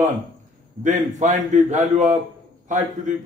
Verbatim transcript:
one. Then find the value of five to the